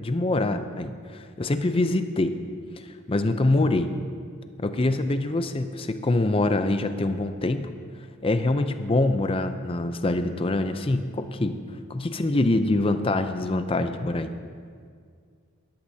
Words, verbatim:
de morar aí. Eu sempre visitei, mas nunca morei. Eu queria saber de você. Você, como mora aí já tem um bom tempo, é realmente bom morar na cidade litorânea assim? Qual que, o que que você me diria de vantagem e desvantagem de morar aí?